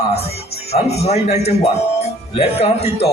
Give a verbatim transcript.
ทั้งภายในจังหวัดและการติดต่อ